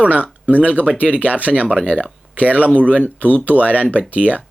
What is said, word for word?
ഇത്തവണ നിങ്ങൾക്ക് പറ്റിയൊരു ക്യാപ്ഷൻ ഞാൻ പറഞ്ഞുതരാം. കേരളം മുഴുവൻ തൂത്തുവാരാൻ പറ്റിയ